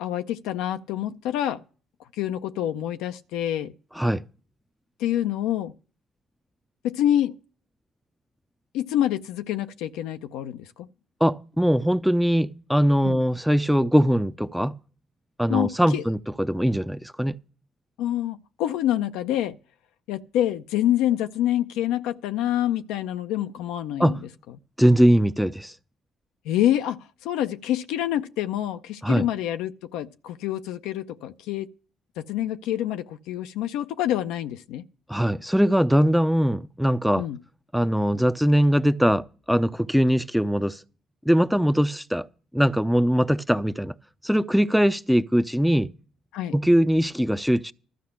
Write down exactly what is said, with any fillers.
あ、湧いてきたなって思ったら、呼吸のことを思い出してはい。っていうのを、別にいつまで続けなくちゃいけないとかあるんですか？あ、もうほんとに、あうん。の、最初はごふんとか、あの、あ、きさんぷんとかでもいいんじゃないですかね。ああ、ごふんの中でやって、全然雑念消えなかったなみたいなのでも構わないんあ、ですか？全然いいみたいです。ええ、あ、そうなんじゃ、消しきらなくても、消しきはい。るまでやるとか、呼吸を続けるとか、消え雑念が消えるまで呼吸をしましょうとかではないんですね。はい、それがだんだん、なんか、うん。あの、雑念が出た、あの、呼吸に意識を戻す。で、また戻した。なんか、もうまた来たみたいな。それを繰り返していくうちに、呼はい。吸に意識が集中